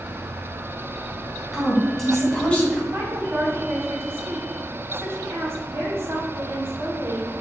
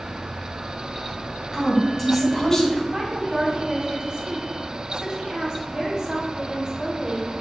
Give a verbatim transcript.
Um, do you suppose she could? Michael barking at her to sleep, so she asked very softly and slowly,